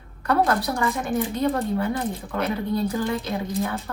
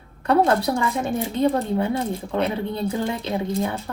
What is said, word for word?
kamu nggak bisa ngerasain energi apa gimana gitu. Kalau energinya jelek, energinya apa